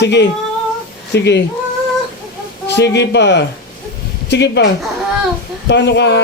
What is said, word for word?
Sige. Sige. Sige pa. Sige pa. Paano ka